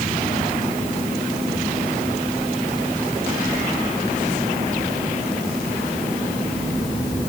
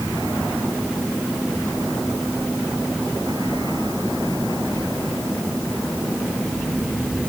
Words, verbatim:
(no speech)